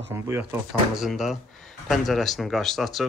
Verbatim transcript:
Baxın, bu yataq otağımızın da pəncərəsinin qarşısı açıq.